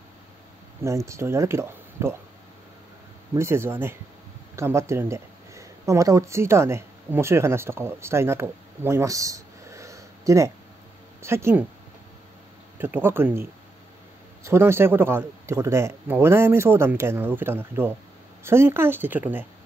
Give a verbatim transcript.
何キロやるけど、と、無理せずはね、頑張ってるんで、まあ、また落ち着いたらね、面白い話とかをしたいなと思います。でね、最近、ちょっと岡くんに相談したいことがあるってことで、まあ、お悩み相談みたいなのを受けたんだけど、それに関してちょっとね、